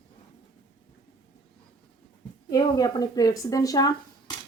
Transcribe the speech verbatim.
ਇਹ ਹੋ ਗਿਆ ਆਪਣੇ ਪਲੇਟਸ ਦੇ ਨਿਸ਼ਾਨ।